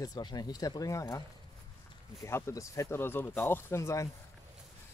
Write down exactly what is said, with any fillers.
Jetzt wahrscheinlich nicht der Bringer, ja. Gehärtetes Fett oder so wird da auch drin sein.